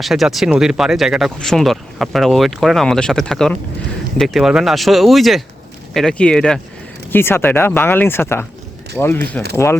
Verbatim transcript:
বাসায় যাচ্ছি নদীর পাড়ে, জায়গাটা খুব সুন্দর, আপনারা ওয়েট করেন, আমাদের সাথে থাকুন, দেখতে পারবেন। আর ওই যে এটা কি, এটা কি ছাতা, এটা বাঙালিং ছাতা, ওয়ার্ল্ড ভিশন, ওয়ার্ল্ড